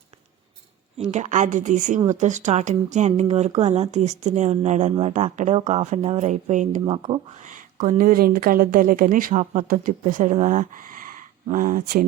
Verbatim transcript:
ఇంకా అది తీసి మొత్తం స్టార్టింగ్ నుంచి ఎండింగ్ వరకు అలా తీస్తూనే ఉన్నాడు అనమాట. అక్కడే ఒక హాఫ్ అన్ అవర్ అయిపోయింది మాకు. కొన్ని రెండు కళ్ళద్దాలే కానీ షాప్ మొత్తం తిప్పేశాడు మా మా చిన్న.